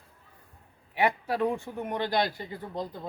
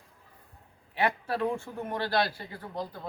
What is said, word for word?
একটা রুট শুধু মরে যায়, সে কিছু বলতে পারে।